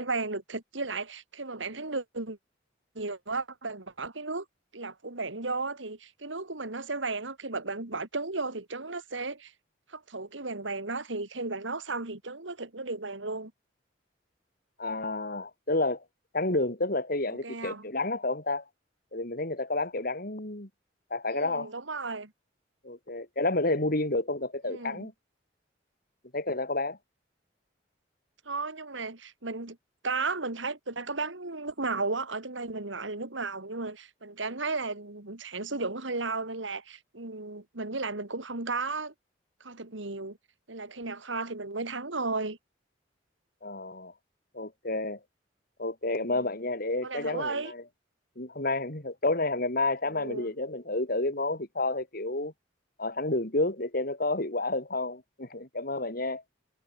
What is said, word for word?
vàng được thịt, với lại khi mà bạn thắng đường nhiều á, bạn bỏ cái nước lọc của bạn vô á, thì cái nước của mình nó sẽ vàng á. Khi mà bạn bỏ trứng vô thì trứng nó sẽ hấp thụ cái vàng vàng đó, thì khi bạn nấu xong thì trứng với thịt nó đều vàng luôn. À, tức là thắng đường tức là theo dạng Ok cái kẹo không? kẹo đắng á phải không ta? Tại vì mình thấy người ta có bán kẹo đắng, phải phải Ừ, cái đó không? đúng rồi. Ok, cái đó mình có thể mua riêng được, không cần phải tự Ừ. thắng. Mình thấy người ta có bán. Thôi nhưng mà mình có mình thấy người ta có bán nước màu á, ở trên đây mình gọi là nước màu, nhưng mà mình cảm thấy là hạn sử dụng nó hơi lâu, nên là ừm, mình với lại mình cũng không có kho thịt nhiều, nên là khi nào kho thì mình mới thắng thôi. Ờ, ok, ok, cảm ơn bạn nha. Để Bữa nào chắc chắn thử là ngày đi. mai, hôm nay tối nay hoặc ngày mai sáng mai mình đi về Ừ. sớm mình thử thử cái món thịt kho theo kiểu ở thắng đường trước để xem nó có hiệu quả hơn không. Cảm ơn bạn nha.